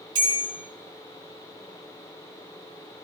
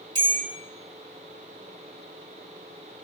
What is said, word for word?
(no speech)